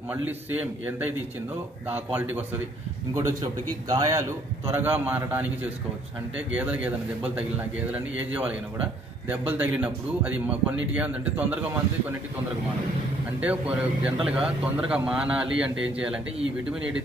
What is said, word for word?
మళ్ళీ సేమ్ ఎంతైతే ఇచ్చిందో ఆ క్వాలిటీకి వస్తుంది. ఇంకోటి వచ్చేటప్పటికి గాయాలు త్వరగా మారడానికి చేసుకోవచ్చు. అంటే గేదెలకి ఏదైనా దెబ్బలు తగిలిన గేదెలన్నీ ఏ జీవాలైనా కూడా దెబ్బలు తగిలినప్పుడు అది కొన్నిటికి ఏమంటే తొందరగా మానుతుంది, కొన్నిటికి తొందరగా మానదు. అంటే జనరల్గా తొందరగా మానాలి అంటే ఏం చేయాలంటే ఈ విటమిన్ ఏ